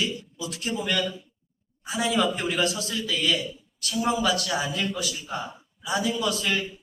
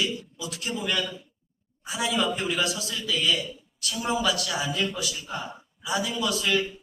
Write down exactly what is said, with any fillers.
어떻게 보면 하나님 앞에 우리가 섰을 때에 책망받지 않을 것일까 라는 것을